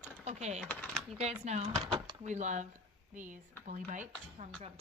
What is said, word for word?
Okay, you guys know we love these bully bites from Grub